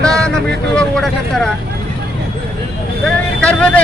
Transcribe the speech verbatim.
ನಮ್ಗೆ ಓಡಕತ್ತಾರ